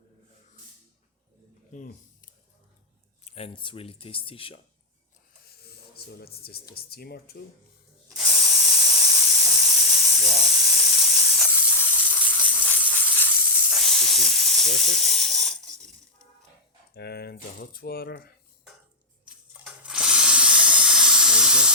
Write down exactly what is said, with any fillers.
Mm. And it's really tasty shot. So let's test the steamer too. Wow. This is perfect. And the hot water.